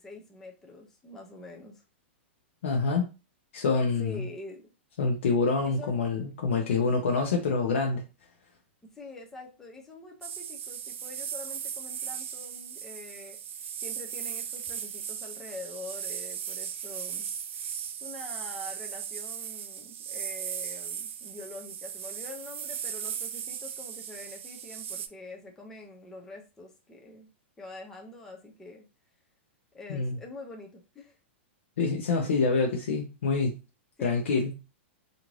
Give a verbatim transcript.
seis metros, más o menos. Ajá. Son, Sí, son y tiburón como son, el, como el que uno conoce, pero grande. sí, exacto, y son muy pacíficos, tipo, ellos solamente comen plancton, eh, siempre tienen estos pececitos alrededor, eh, por esto es una relación eh, biológica, se me olvidó el nombre, pero los pececitos como que se benefician porque se comen los restos que, que va dejando, así que es, Mm. es muy bonito. Sí, sí, no, sí, ya veo que sí. Muy Sí. tranquilo.